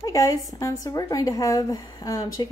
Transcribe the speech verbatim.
Hi guys, um, so we're going to have um, chicken